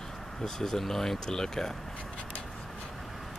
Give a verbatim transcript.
This is annoying to look at.